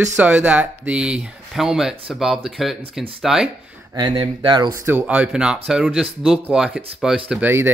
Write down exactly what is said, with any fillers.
just so that the pelmets above the curtains can stay, and then that'll still open up. So it'll just look like it's supposed to be there.